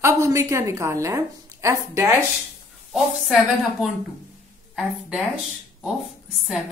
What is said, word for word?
अब हमें क्या निकालना है, F dash of seven upon two, F dash of seven